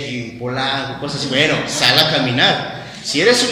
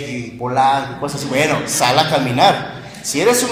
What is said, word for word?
Polanco, cosas así. Bueno, sal a caminar. Si eres un